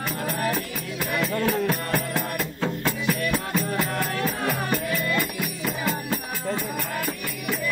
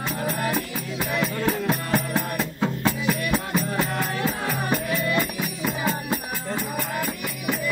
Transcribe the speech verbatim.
(no speech)